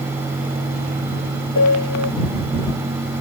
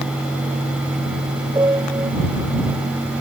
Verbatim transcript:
(no speech)